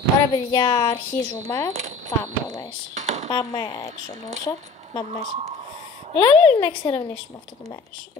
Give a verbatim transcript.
Ωραία παιδιά, αρχίζουμε. Πάμε μέσα. Πάμε έξω μέσα. Πάμε μέσα. Αλλά άλλο είναι να εξερευνήσουμε αυτό το μέρος.